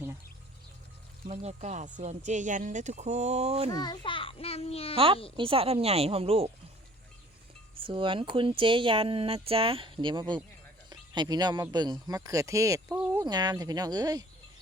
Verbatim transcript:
นะบรรยากาศสวนเจยันนะทุกคนครับมีสระน้ำใหญ่พร้อมลูกสวนคุณเจยันนะจ๊ะเดี๋ยวมาเบิ่งให้พี่น้องมาเบิ่งมะเขือเทศปูงามแต่พี่น้องเอ้ย